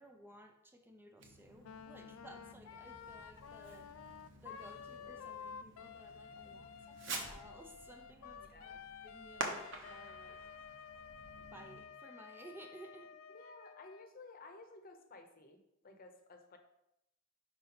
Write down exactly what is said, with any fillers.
want chicken noodle soup. Like, that's, like, I feel like the, the go-to for so many people, but I'm like, I want something else. Something that's yeah. gonna give me a little more bite for my... yeah, I usually, I usually go spicy. Like, a, a spicy...